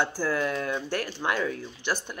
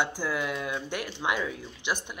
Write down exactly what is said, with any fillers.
But uh, they admire you, just like